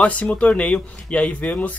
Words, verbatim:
próximo torneio. E aí vemos